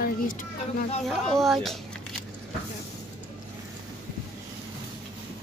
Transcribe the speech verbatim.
Oi.